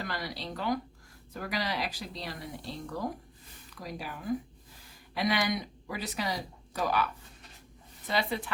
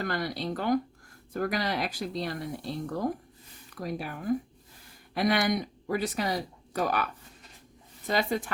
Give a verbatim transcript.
them on an angle. So we're going to actually be on an angle going down, and then we're just going to go off. So that's the top.